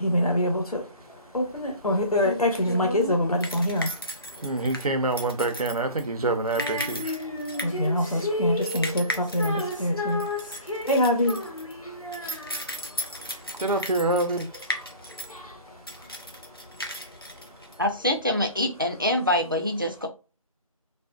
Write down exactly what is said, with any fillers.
he may not be able to open it. Or, he, or actually, his mic is open, but I just don't hear him. Mm, he came out, went back in. I think he's having app issues. Okay, and also, you know, just saying clip pop in and disappear too. Hey, Javi. Get up here, Javi. I sent him an, an invite, but he just go.